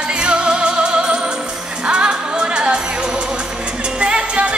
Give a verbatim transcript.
Dios, amor a Dios, deja de